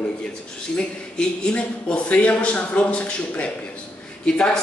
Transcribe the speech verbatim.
της εξουσίας είναι ο θέαμβος της ανθρώπινης αξιοπρέπειας. Κοιτάξτε